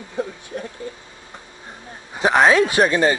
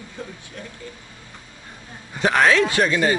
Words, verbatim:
I ain't checking that.